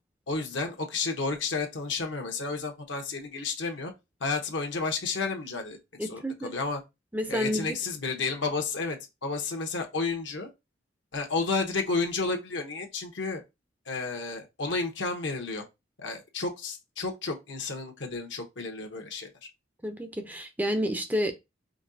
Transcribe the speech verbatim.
O yüzden o kişi doğru kişilerle tanışamıyor mesela. O yüzden potansiyelini geliştiremiyor. Hayatı boyunca başka şeylerle mücadele etmek E zorunda tabii. kalıyor ama e, Mesela müzik yeteneksiz biri diyelim babası, evet babası mesela oyuncu. E, o da direkt oyuncu olabiliyor. Niye? Çünkü e, ona imkan veriliyor. Yani çok çok çok insanın kaderini çok belirliyor böyle şeyler. tabii ki. Yani işte